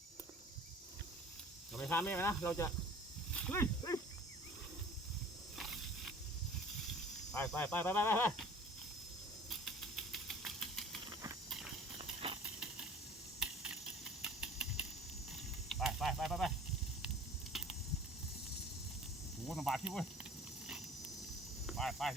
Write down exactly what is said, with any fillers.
เราไปทำไม่ไหมนะเราจะเฮ้ยเฮ้ยไปไปไปไปไปไปไปไปไปไปโอ้โหสบายที่เว้ยไปไป